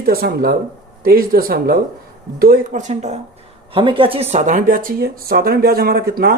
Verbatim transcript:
दशमलव तेईस दशमलव दो एक परसेंट आया। हमें क्या चाहिए? साधारण ब्याज चाहिए। साधारण ब्याज हमारा कितना?